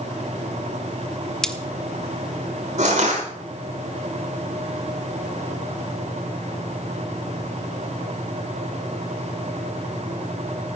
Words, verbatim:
(no speech)